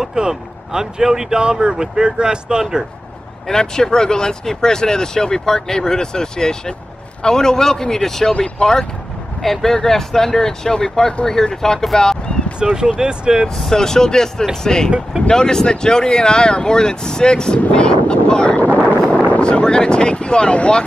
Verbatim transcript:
Welcome. I'm Jody Dahmer with Beargrass Thunder. And I'm Chip Rogolensky, president of the Shelby Park Neighborhood Association. I want to welcome you to Shelby Park and Beargrass Thunder and Shelby Park. We're here to talk about social distance. Social distancing. Notice that Jody and I are more than six feet apart. So we're going to take you on a walk